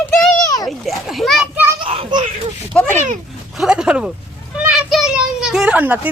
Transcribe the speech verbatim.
কোথায় কোথায় ধরবো তুই ধর না।